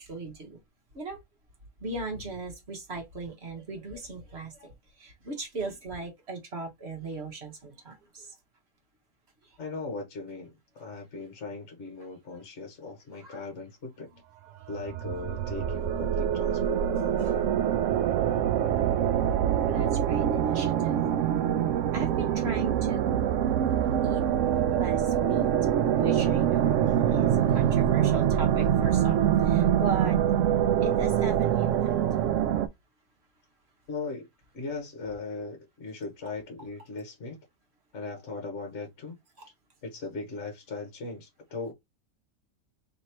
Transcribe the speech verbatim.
actually do. You know, beyond just recycling and reducing plastic, which feels like a drop in the ocean sometimes. I know what you mean. I have been trying to be more conscious of my carbon footprint, like uh, taking public transport more often. That's great initiative. I've been trying to eat less meat, which I know is a controversial topic for some, but it does have an impact. Oh, yes, uh, you should try to eat less meat, and I've thought about that too. It's a big lifestyle change, though.